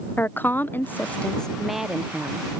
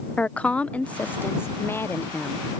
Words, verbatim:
Her calm insistence maddened him.